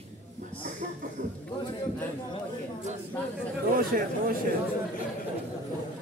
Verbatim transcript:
Doce, doce.